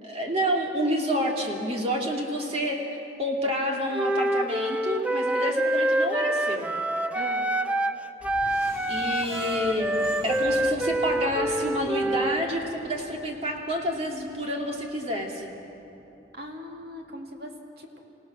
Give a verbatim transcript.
Não, um resort. Um resort onde você comprava um apartamento, mas na verdade esse apartamento não era seu. Hã. E era como se você você pagasse uma anuidade e você pudesse frequentar quantas vezes por ano você quisesse. Ah, como se fosse tipo